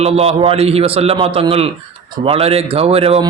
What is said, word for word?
സല്ലല്ലാഹു അലൈഹി വസല്ലമ തങ്ങൾ വളരെ ഗൗരവം